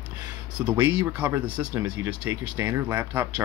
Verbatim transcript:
So the way you recover the system is you just take your standard laptop charger,